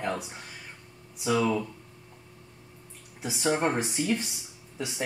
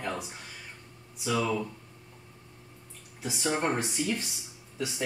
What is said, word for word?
else. So the server receives the state